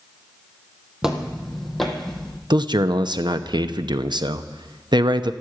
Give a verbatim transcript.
Those journalists are not paid for doing so. They write the